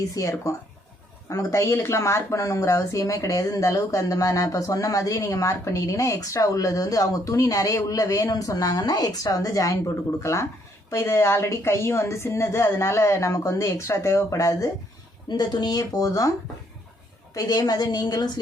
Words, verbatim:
ஈஸியாக இருக்கும். நமக்கு தையலுக்கெலாம் மார்க் பண்ணணுங்கிற அவசியமே கிடையாது. இந்த அளவுக்கு அந்த மாதிரி நான் இப்போ சொன்ன மாதிரி நீங்கள் மார்க் பண்ணிக்கிட்டிங்கன்னா எக்ஸ்ட்ரா உள்ளது வந்து அவங்க துணி நிறைய உள்ளே வேணும்னு சொன்னாங்கன்னா எக்ஸ்ட்ரா வந்து ஜாயின் போட்டு கொடுக்கலாம். இப்போ இது ஆல்ரெடி கையும் வந்து சின்னது, அதனால் நமக்கு வந்து எக்ஸ்ட்ரா தேவைப்படாது, இந்த துணியே போதும். இப்போ இதே மாதிரி நீங்களும்